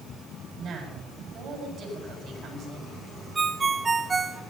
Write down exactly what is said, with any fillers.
Now, all the difficulty comes in